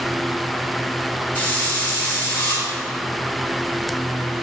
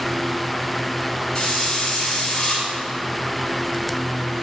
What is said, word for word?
(no speech)